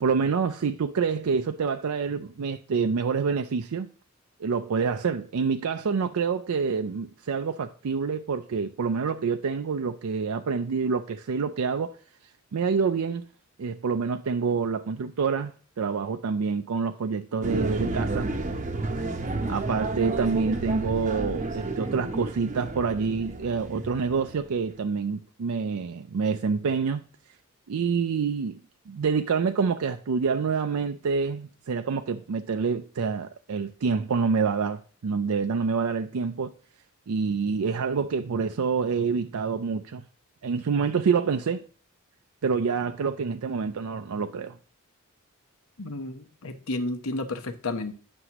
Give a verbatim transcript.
Por lo menos si tú crees que eso te va a traer este, mejores beneficios, eh, lo puedes hacer. En mi caso no creo que sea algo factible porque por lo menos lo que yo tengo y lo que he aprendido y lo que sé y lo que hago, me ha ido bien. Eh, por lo menos tengo la constructora, trabajo también con los proyectos de, de casa. Aparte también tengo este, otras cositas por allí, eh, otros negocios que también me, me desempeño. Y dedicarme como que a estudiar nuevamente sería como que meterle, o sea, el tiempo no me va a dar, no, de verdad no me va a dar el tiempo. Y es algo que por eso he evitado mucho. En su momento sí lo pensé, pero ya creo que en este momento no, no lo creo. Mm, entiendo, entiendo perfectamente.